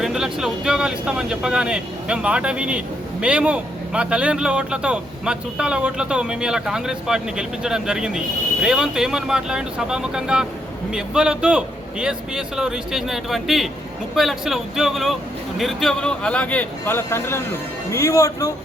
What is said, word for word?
రెండు లక్షల ఉద్యోగాలు ఇస్తామని చెప్పగానే మేము మాట విని మేము మా తల్లిదండ్రుల ఓట్లతో మా చుట్టాల ఓట్లతో మేము ఇలా కాంగ్రెస్ పార్టీని గెలిపించడం జరిగింది. రేవంత్ ఏమని మాట్లాడిండు సభాముఖంగా, ఇవ్వలొద్దు టీఎస్పీఎస్లో రిజిస్ట్రేషన్ అయినటువంటి ముప్పై లక్షల ఉద్యోగులు నిరుద్యోగులు అలాగే వాళ్ళ తండ్రులను మీ ఓట్లు